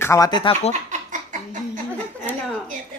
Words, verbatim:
খাওয়াতে থাকো।